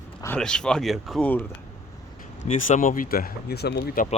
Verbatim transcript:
Ale szwagier, kurde. Niesamowite, niesamowita plaża.